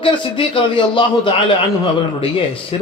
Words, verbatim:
சித்திக் ரலியல்லாஹு தஆலா அன்ஹு அவர்களுடைய